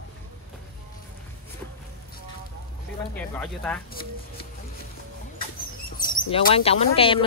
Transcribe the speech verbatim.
Biết bánh kem gọi chưa ta? Giờ quan trọng bánh kem.